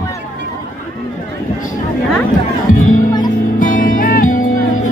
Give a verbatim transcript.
Ya?